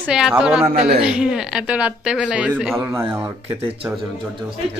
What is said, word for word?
এত রাতে বেলা এত রাতে বেলা এসে ভালো নাই, আমার খেতে ইচ্ছা হচ্ছে, জোর জবরদস্তি